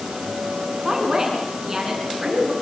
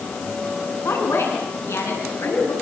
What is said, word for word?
By the way, he added, are you